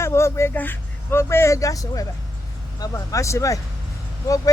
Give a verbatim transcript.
mo gbé ga mo gbé ga ṣọwọ́ ẹ̀ báyìí má ṣe báyìí mo gbé.